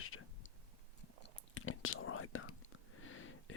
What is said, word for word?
question. It's alright then.